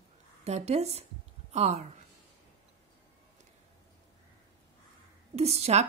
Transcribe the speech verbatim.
that is R. This chapter